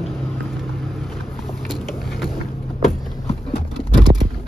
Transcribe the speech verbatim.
(no speech)